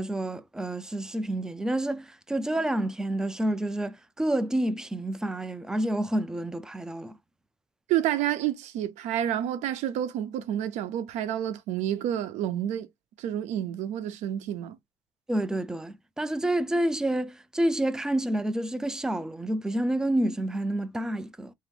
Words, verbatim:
说呃是视频剪辑，但是就这两天的事儿，就是各地频发，也而且有很多人都拍到了。就大家一起拍，然后但是都从不同的角度拍到了同一个龙的这种影子或者身体吗？对对对，但是这这些这些看起来的就是一个小龙，就不像那个女生拍那么大一个。